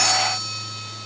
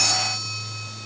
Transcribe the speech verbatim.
(no speech)